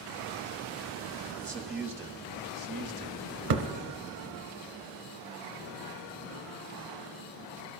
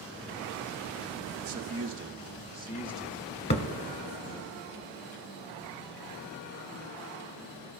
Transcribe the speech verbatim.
Suffused it. Suffused it.